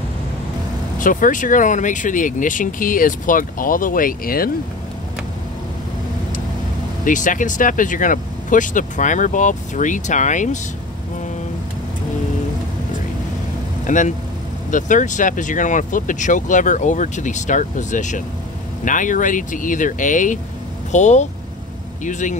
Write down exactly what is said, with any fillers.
So first you're going to want to make sure the ignition key is plugged all the way in. The second step is you're going to push the primer bulb three times. One, two, three. And then the third step is you're going to want to flip the choke lever over to the start position. Now you're ready to either A, pull using